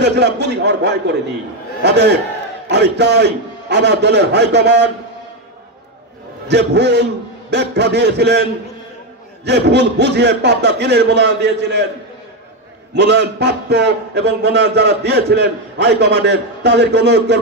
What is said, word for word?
Police হওয়ার ভয় করেনি। অতএব আমি চাই আমার দলের হাইকমান্ড যে ভুল ব্যাখ্যা দিয়েছিলেন, যে ভুল বুঝিয়ে পাবনা তিনের মনোনয়ন দিয়েছিলেন, মনোনয়ন প্রাপ্ত এবং মনোনয়ন যারা দিয়েছিলেন হাইকমান্ডের তাদেরকে অনুরোধ